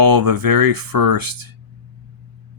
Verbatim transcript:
Oh, the very first